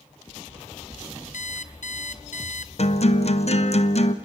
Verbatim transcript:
(no speech)